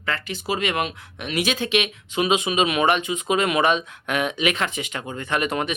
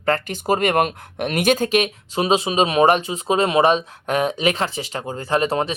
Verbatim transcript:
practice করবে এবং নিজে থেকে সুন্দর সুন্দর মোরাল চুজ করবে, মোরাল লেখার চেষ্টা করবে, তাহলে তোমাদের